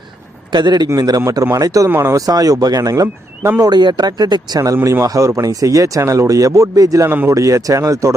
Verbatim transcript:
கதிரடிக்கும் இயந்திரம் மற்றும் அனைத்து விதமான விவசாய உபகரணங்களும் நம்மளுடைய டிராக்டர் டெக் சேனல் மூலியமாக விற்பனை செய்ய சேனலுடைய எபோட் பேஜில் நம்மளுடைய சேனல் தொடர்